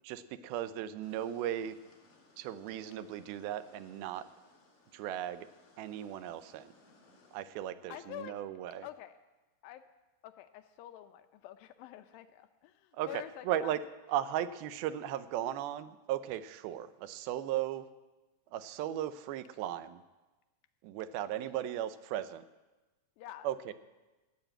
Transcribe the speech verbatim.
just because there's no way to reasonably do that and not drag anyone else in. I feel like there's feel no like, way. Okay, I okay a solo motorcycle. Okay, motorcycle. Right, like a hike you shouldn't have gone on. Okay, sure, a solo, a solo free climb without anybody else present. Yeah. Okay.